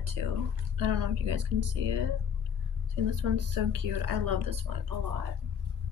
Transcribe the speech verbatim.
too. I don't know if you guys can see it. See, this one's so cute. I love this one a lot.